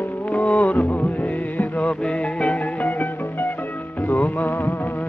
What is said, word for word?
হয়ে রবে তোমার